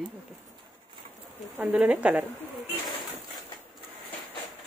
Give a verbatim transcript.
అందులోనే కలర్